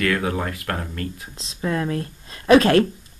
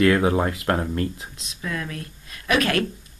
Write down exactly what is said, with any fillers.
year the lifespan of meat. Spermy. Okay,